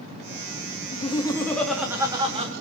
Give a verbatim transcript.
(no speech)